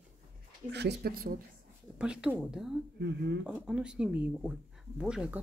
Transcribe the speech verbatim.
шесть пятьсот. Пальто, да? Угу. А, а ну сними его. Ой, боже, яка